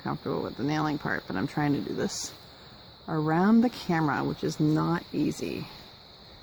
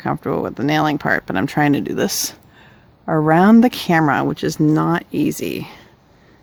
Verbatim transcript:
comfortable with the nailing part, but I'm trying to do this around the camera, which is not easy.